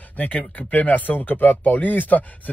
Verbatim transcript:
tem que ter premiação do Campeonato Paulista, você